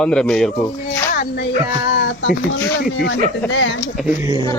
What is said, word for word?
అందరమే ఎరుపు అన్నయ్య తమ్ముళ్ళు